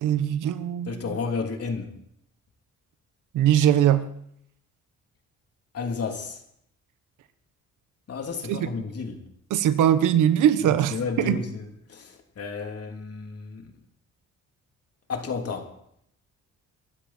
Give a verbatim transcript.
Évian. Là, je te renvoie vers du N. Nigeria. Alsace. Non, Alsace, c'est pas comme une ville. C'est pas un pays ni une ville, ça. C'est vrai, de ouf, c'est- Euh, Atlanta.